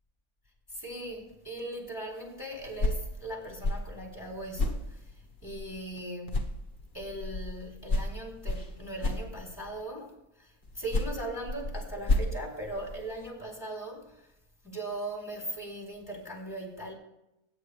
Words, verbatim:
Sí, y literalmente él es la persona con la que hago eso. Y el, el año ante- no, el año pasado, seguimos hablando hasta la fecha, pero el año pasado yo me fui de intercambio a Italia